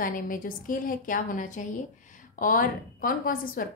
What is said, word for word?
गाने में जो स्केल है क्या होना चाहिए और कौन कौन से स्वर